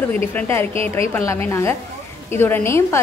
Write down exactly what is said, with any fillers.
இதுக்கு டிஃப்ரெண்ட்டாக இருக்கே ட்ரை பண்ணலாமே நாங்கள். இதோட நேம்